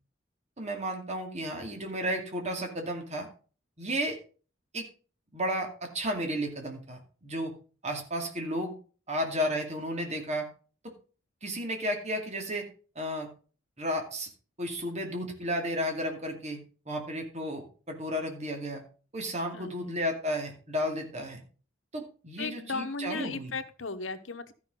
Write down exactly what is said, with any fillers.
तो मैं मानता हूँ कि हाँ, ये जो मेरा एक छोटा-सा कदम था, ये एक बड़ा अच्छा मेरे लिए कदम था। जो आस-पास के लोग आ जा रहे थे, उन्होंने देखा, तो किसी ने क्या किया कि जैसे अ, रा स कोई सुबह दूध पिला दे रहा है गरम करके, वहाँ पर एक ठो कटोरा रख दिया गया। कोई शाम को हाँ दूध जी। ले आता है, डाल देता है। तो तो ये जो एक चीज़ डोमिनो चालू हुई। इफ़ेक्ट हो गया कि मतलब